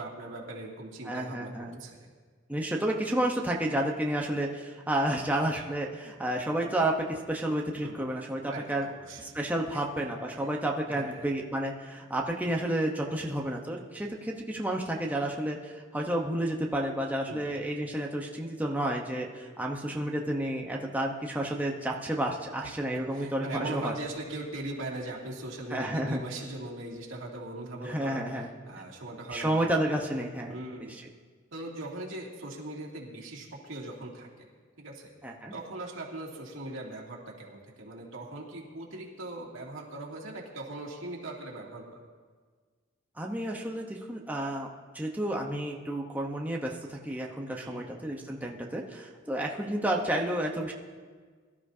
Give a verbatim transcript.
আপনার ব্যাপারে এরকম চিন্তা হ্যাঁ, হ্যাঁ, ভাবনা হ্যাঁ। করছে। নিশ্চয়ই। তবে কিছু মানুষ তো থাকেই যাদেরকে নিয়ে আসলে আ যারা আসলে আ সবাই তো আর আপনাকে স্পেশাল ওয়ে তে ট্রিট করবে না। সবাই তো আপনাকে আর একদম অবশ্যই। স্পেশাল ভাববে না বা সবাই তো আপনাকে আর হ্যাঁ, বে মানে আপনাকে নিয়ে আসলে যত্নশীল হবে না। তো সে ক্ষেত্রে কিছু মানুষ থাকে যারা আসলে হয়তোবা ভুলে যেতে পারে বা যারা আসলে এই জিনিসটা নিয়ে এত বেশি চিন্তিত নয় যে আমি সোশ্যাল মিডিয়াতে নেই। এত তার কিছু আসলে যাচ্ছে বা আসছে আসছে না এরকম কিন্তু অনেক মানে মানুষও হয়। কোনোভাবেই আসলে কেউ টেরই পায় না যে আপনি সোশ্যাল হ্যাঁ, মিডিয়াতে হ্যাঁ, দুই হ্যাঁ। মাসের জন্য নেই। এই জিনিসটা হয়তো অনুধাবনও হ্যাঁ, করার হ্যাঁ, হ্যাঁ। আ সময়টা হয় না সময় তাদের অনেকের। কাছে নেই। হ্যাঁ, হুম। নিশ্চয়ই। তো যখন এই যে সোশ্যাল মিডিয়াতে বেশি সক্রিয় যখন থাকেন, ঠিক আছে? হ্যাঁ, হ্যাঁ। তখন আসলে আপনার সোশ্যাল মিডিয়ার ব্যবহারটা কেমন থাকে? মানে তখন কি অতিরিক্ত ব্যবহার করা হয়ে যায় নাকি তখনও সীমিত আকারে ব্যবহার করেন? আমি আসলে দেখুন আ যেহেতু আমি একটু কর্ম নিয়ে ব্যস্ত থাকি এখনকার হুম, সময়টাতে রিসেন্ট টাইমটাতে। তো এখন কিন্তু আর চাইলেও এত বেশি